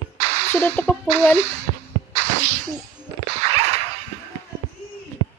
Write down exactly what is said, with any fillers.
Sudah tangkap buruan.